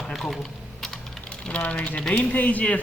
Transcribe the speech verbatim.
갈 거고, 그 다음에 이제 메인 페이지에서